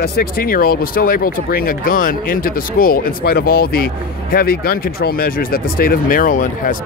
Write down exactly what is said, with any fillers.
A sixteen-year-old was still able to bring a gun into the school in spite of all the heavy gun control measures that the state of Maryland has